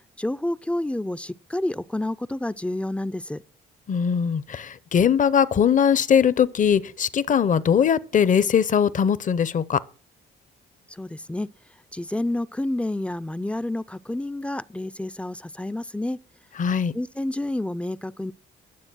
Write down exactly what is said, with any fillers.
情報共有をしっかり行うことが重要なんです。うん。現場が混乱しているとき、指揮官はどうやって冷静さを保つんでしょうか？そうですね。事前の訓練やマニュアルの確認が冷静さを支えますね。はい。優先順位を明確に